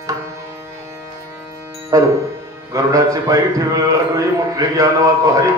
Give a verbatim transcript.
hello गरुडाची पायी ठेवलेला म्हटले ज्ञान वाचो हरी